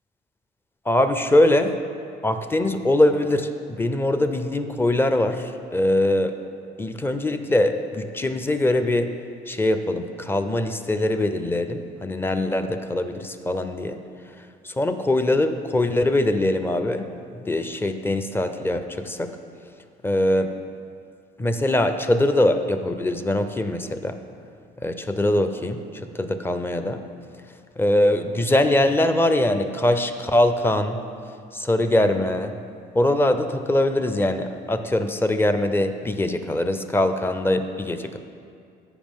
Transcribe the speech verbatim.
Abi şöyle, Akdeniz olabilir. Benim orada bildiğim koylar var. Ee, ilk öncelikle bütçemize göre bir şey yapalım. Kalma listeleri belirleyelim. Hani nerelerde kalabiliriz falan diye. Sonra koyları, koyları belirleyelim abi. Diye şey deniz tatili yapacaksak. Ee, Mesela çadır da yapabiliriz. Ben okuyayım mesela. Ee, çadıra da okuyayım. Çadırda kalmaya da. Ee, güzel yerler var yani. Kaş, Kalkan, Sarıgerme. Oralarda takılabiliriz yani. Atıyorum Sarıgerme'de bir gece kalırız. Kalkan'da bir gece kalırız.